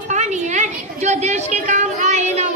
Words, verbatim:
पानी है जो देश के काम आए ना